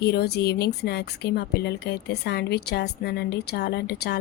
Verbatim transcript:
ఈరోజు ఈవినింగ్ స్నాక్స్కి మా పిల్లలకైతే శాండ్విచ్ చేస్తున్నానండి. చాలా అంటే చాలా